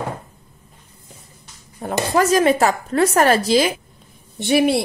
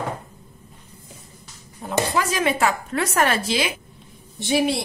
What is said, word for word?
Alors, troisième étape, le saladier. J'ai mis